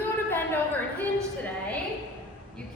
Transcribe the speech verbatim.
Go to bend over and hinge today.